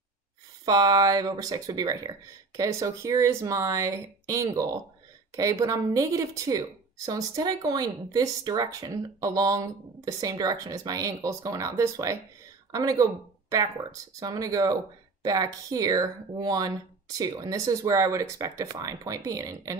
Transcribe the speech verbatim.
five over six would be right here. Okay, so here is my angle, okay, but I'm negative two. So instead of going this direction along the same direction as my angles going out this way, I'm gonna go backwards. So I'm gonna go back here, one, two, and this is where I would expect to find point B. And, and